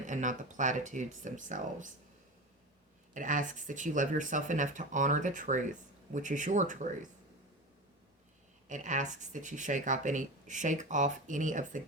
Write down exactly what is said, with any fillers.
and not the platitudes themselves. It asks that you love yourself enough to honor the truth, which is your truth. It asks that you shake off any shake off any of the